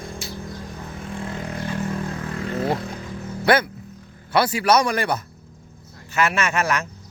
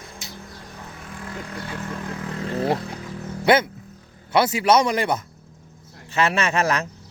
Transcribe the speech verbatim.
โอ้เพิ่มของสิบล้อหมดเลยป่ะคันหน้าคันหลัง